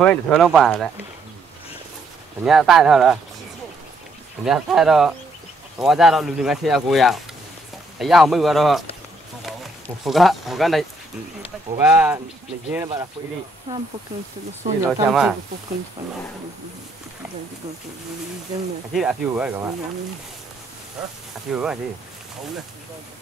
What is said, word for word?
hơi được thôi không phải đấy nhà tay thôi rồi nhà tay đó hóa ra đó đừng ngay xe cô à thấy giàu mới vào đó cô cá cô cá này cô cá này kia bạn phải đi rồi chả mà cái gì à phiêu vậy các bạn à phiêu vậy gì